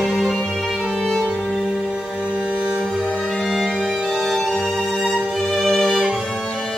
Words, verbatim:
(no speech)